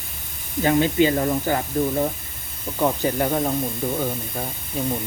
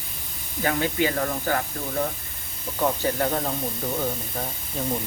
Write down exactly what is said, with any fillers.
ยังไม่เปลี่ยนเราลองสลับดูแล้วประกอบเสร็จแล้วก็ลองหมุนดูเออมันก็ยังหมุน